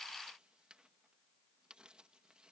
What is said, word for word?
(no speech)